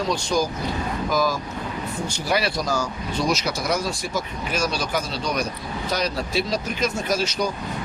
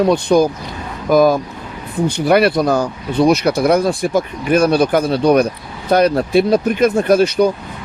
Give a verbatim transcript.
So uh, функционирањето на зоолошката градина сепак гледаме до каде не доведе. Таа е една темна приказна каде што